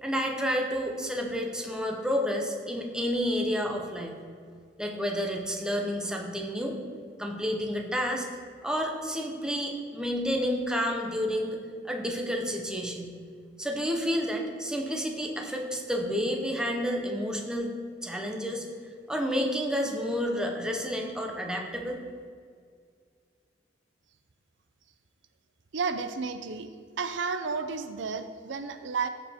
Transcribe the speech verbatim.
And I try to celebrate small progress in any area of life, like whether it's learning something new, completing a task, or simply maintaining calm during a difficult situation. So, do you feel that simplicity affects the way we handle emotional challenges or making us more uh, resilient or adaptable? Yeah, definitely. I have noticed that when life